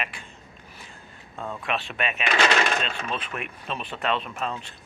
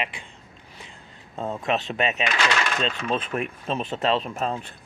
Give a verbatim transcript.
uh, across the back axle. That's the most weight, almost a thousand pounds.